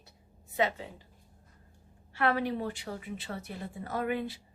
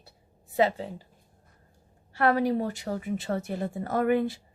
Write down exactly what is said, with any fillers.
seven. How many more children chose yellow than orange?